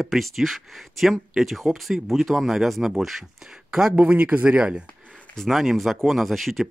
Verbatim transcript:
престиж, тем этих опций будет вам навязано больше. Как бы вы ни козыряли знанием закона о защите